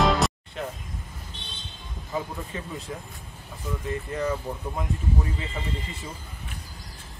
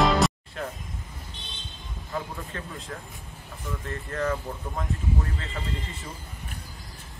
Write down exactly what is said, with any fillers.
ভাল পদক্ষেপ লৈছে। আচলতে এতিয়া বৰ্তমান যিটো পৰিৱেশ আমি দেখিছোঁ